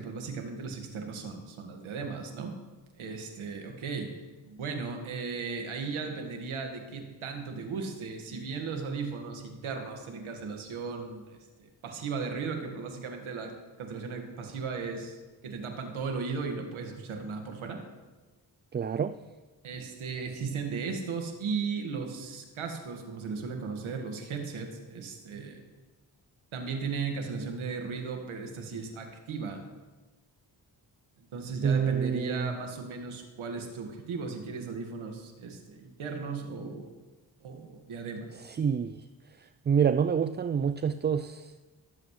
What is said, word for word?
pues básicamente los externos son, son las diademas, ¿no? Este, ok, bueno, eh, ahí ya dependería de qué tanto te guste. Si bien los audífonos internos tienen cancelación este, pasiva de ruido, que pues básicamente la cancelación pasiva es que te tapan todo el oído y no puedes escuchar nada por fuera. Claro. Este, existen de estos, y los cascos, como se les suele conocer, los headsets, este, también tienen cancelación de ruido, pero esta sí es activa. Entonces ya dependería más o menos cuál es tu objetivo, si quieres audífonos este, internos o, o diademas. Sí, mira, no me gustan mucho estos